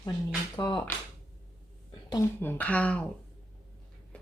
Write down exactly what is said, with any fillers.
วันนี้ก็ต้องหุงข้าว